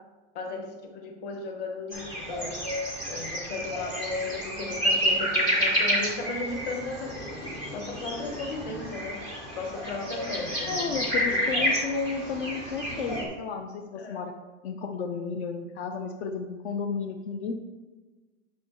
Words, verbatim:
fazendo esse tipo de coisa, jogando livro, ou no celular, ou assistindo cartoon, bebendo cartoon, a gente acaba limitando a nossa própria convivência, né? Nossa própria mente. É, por isso que a gente não também não recebe, sei lá, não sei se você mora em condomínio ou em casa, mas, por exemplo, em condomínio que ninguém